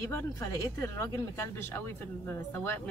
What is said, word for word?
فلقيت الراجل مكلبش قوي في السواق